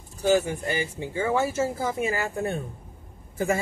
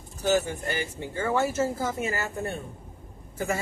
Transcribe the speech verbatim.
Cousins asked me, girl, why you drinking coffee in the afternoon? Because I